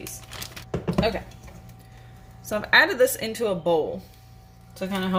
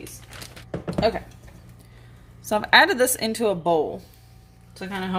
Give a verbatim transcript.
Okay, so I've added this into a bowl to kind of help